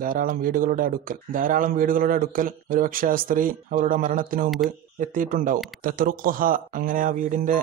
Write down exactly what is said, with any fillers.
ധാരാളം വീടുകളുടെ അടുക്കൽ ധാരാളം വീടുകളുടെ അടുക്കൽ ഒരുപക്ഷെ ആ സ്ത്രീ അവളുടെ മരണത്തിനു മുമ്പ് എത്തിയിട്ടുണ്ടാവും. തത്റുഖുഹ, അങ്ങനെ ആ വീടിന്റെ